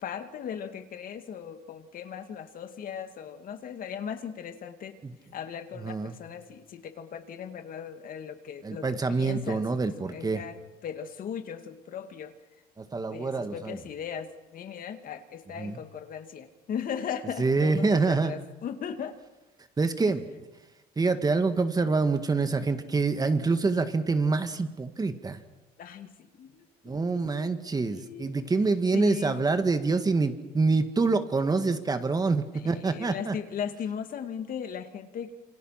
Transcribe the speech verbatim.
parte de lo que crees o con qué más lo asocias o no sé, sería más interesante hablar con una Ajá. persona si, si te compartiera en verdad eh, lo que, El lo que pensamiento, ¿no? piensas, Del su, por ajá, qué. pero suyo, su propio, Hasta la eh, güera sus lo propias sabe. ideas. Sí, mira, ah, está en Ujú. concordancia Sí. con nosotras. Es que, fíjate, algo que he observado mucho en esa gente, que ah, incluso es la gente más hipócrita. Ay, sí, No manches, ¿y ¿de qué me vienes a sí, hablar de Dios y ni, ni tú lo conoces, cabrón? sí, lasti- lastimosamente la gente